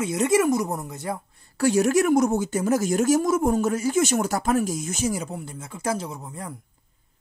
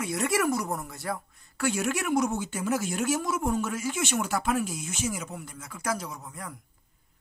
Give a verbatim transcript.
여러 개를 물어보는 거죠. 그 여러 개를 물어보기 때문에 그 여러 개 물어보는 거를 일 교시형으로 답하는 게 이 교시형이라고 보면 됩니다. 극단적으로 보면.